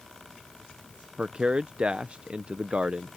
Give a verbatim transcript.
Her carriage dashed into the garden.